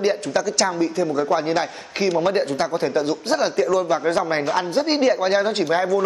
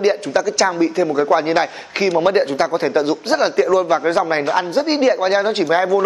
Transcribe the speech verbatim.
điện chúng ta cứ trang bị thêm một cái quạt như này, khi mà mất điện chúng ta có thể tận dụng rất là tiện luôn. Và cái dòng này nó ăn rất ít điện các bạn nhé, nó chỉ mười hai vôn.